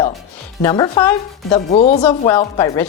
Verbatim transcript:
Number five, The Rules of Wealth by Richard